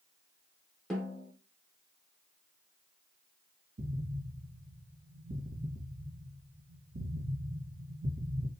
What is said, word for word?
(no speech)